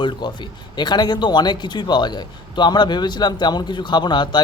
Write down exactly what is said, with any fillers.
Cold coffee. এখানে কিন্তু অনেক কিছুই পাওয়া যায়, তো আমরা ভেবেছিলাম তেমন কিছু খাবো না, তাই